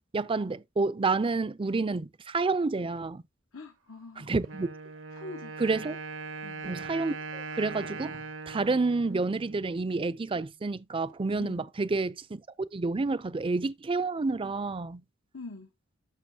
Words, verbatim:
약간 내 어 나는 우리는 사형제야. 대부분. 그래서 어 사형제. 그래 가지고 다른 며느리들은 이미 아기가 있으니까 보면은 막 되게 진짜 어디 여행을 가도 아기 케어하느라 음.